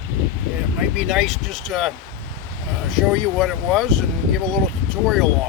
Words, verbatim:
it might be nice just to uh, show you what it was and give a little tutorial on it.